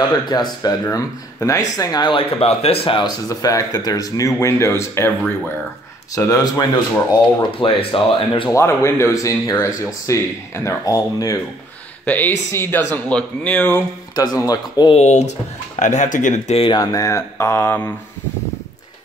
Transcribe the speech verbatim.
Other guest bedroom. The nice thing I like about this house is the fact that there's new windows everywhere. So those windows were all replaced, all, and there's a lot of windows in here, as you'll see, and they're all new. The A C doesn't look new, doesn't look old. I'd have to get a date on that. Um,